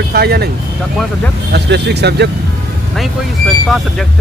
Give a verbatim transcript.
था या नहीं? कौन सब्जेक्ट? स्पेसिफिक सब्जेक्ट नहीं, कोई स्पेसिफिक सब्जेक्ट